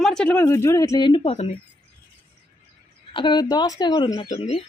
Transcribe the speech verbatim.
మరి చెట్లు కూడా చూడు ఇట్లా ఎండిపోతున్నాయి. అక్కడ దోసకాయ కూడా ఉన్నట్టుంది.